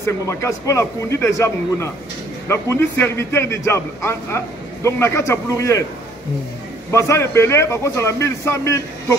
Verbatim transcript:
C'est mon makasi pour la conduit déjà monguna. La conduit serviteur du diable. Donc na kati pluriel. Basa ebele, bako ça la mille, cent mille.